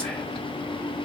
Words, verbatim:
(no speech)